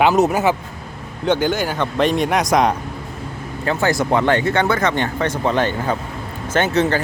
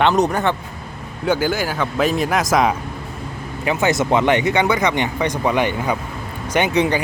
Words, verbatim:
ตามรูปนะครับเลือกได้เลยนะครับใบมีดหน้าซาแถมไฟสปอตไลท์คือการเบิดครับเนี่ยไฟสปอตไลท์นะครับแสงกึ่งกัน